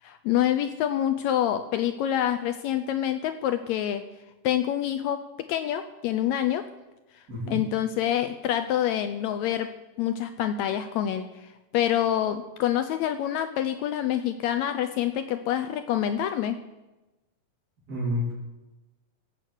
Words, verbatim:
No he visto mucho películas recientemente porque tengo un hijo pequeño, tiene un año, Ujú. entonces trato de no ver muchas pantallas con él. Pero, ¿conoces de alguna película mexicana reciente que puedas recomendarme? Mm,